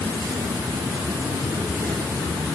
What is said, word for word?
(no speech)